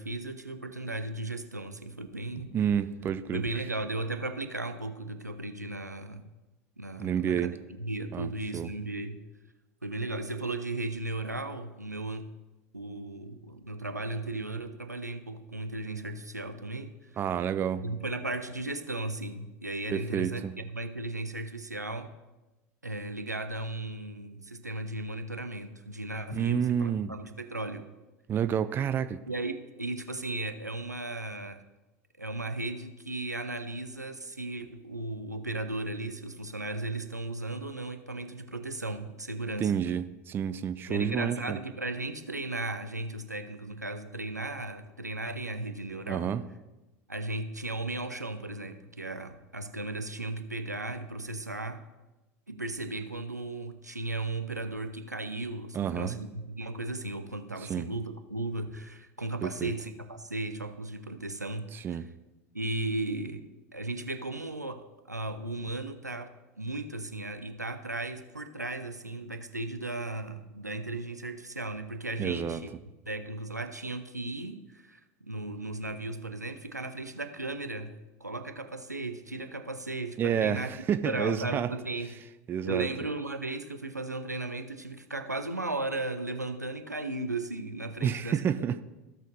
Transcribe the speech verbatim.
fiz, eu tive oportunidade de gestão, assim, foi bem, Hum, pode foi crer. bem legal. Deu até para aplicar um pouco do que eu aprendi na, No na, na N B academia, A. Ah, tudo isso no show. M B A. Foi bem legal. E você falou de rede neural, o meu, an- o meu trabalho anterior, eu trabalhei um pouco com inteligência artificial também. Ah, legal. Foi na parte de gestão, assim. E aí era interessante Perfeito. que era uma inteligência artificial é, ligada a um sistema de monitoramento de navios e plataforma de Hum, petróleo. legal. Caraca. E aí, e, tipo assim, é, é uma, é uma rede que analisa se o operador ali, se os funcionários, eles estão usando ou não equipamento de proteção, de segurança. Entendi. Sim, sim. Show Era demais, engraçado que cara. para a gente treinar, a gente, os técnicos, no caso, treinar, treinarem a rede neural, Aham. a gente tinha homem ao chão, por exemplo, que a- as câmeras tinham que pegar e processar e perceber quando tinha um operador que caiu, sofreu um acidente, Aham. uma coisa assim, ou quando estava sem luva, Sim. com luva, com capacete, sem Perfeito. capacete, óculos de proteção. Sim. E a gente vê como a- o humano tá muito assim, a- e tá atrás, por trás, assim, do backstage da, da inteligência artificial, né? Porque a gente, Exato. técnicos lá, tinham que ir no- nos navios, por exemplo, ficar na frente da câmera, coloca capacete, tira capacete, para É, treinar a litoral, sabe? Tipo exato. assim, eu Exato. lembro uma vez que eu fui fazer um treinamento, eu tive que ficar quase uma hora levantando e caindo, assim, na frente das câmeras.